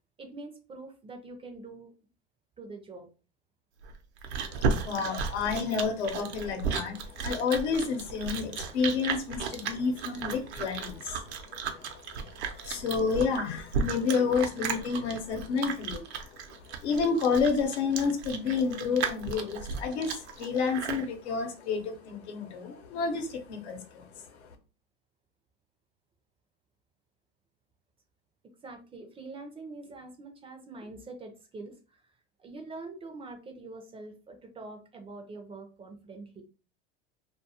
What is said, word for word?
It means proof that you can do to the job. Wow, I never thought of it like that. I always assumed experience must be from big clients. So yeah, maybe I was limiting myself mentally. Even college assignments could be improved and used. I guess freelancing requires creative thinking too, not just technical skills. Exactly. Freelancing is as much as mindset and skills. You learn to market yourself, to talk about your work confidently.